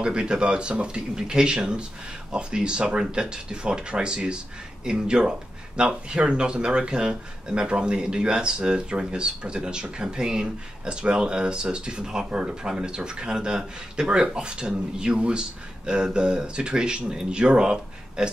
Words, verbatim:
A bit about some of the implications of the sovereign debt default crisis in Europe. Now, here in North America, uh, Mitt Romney in the U S uh, during his presidential campaign, as well as uh, Stephen Harper, the Prime Minister of Canada, they very often use uh, the situation in Europe as